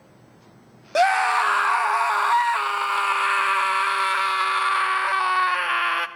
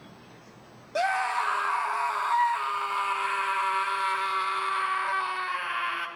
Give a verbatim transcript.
(no speech)